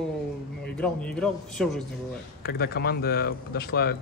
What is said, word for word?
Ну, играл, не играл, все в жизни бывает. Когда команда подошла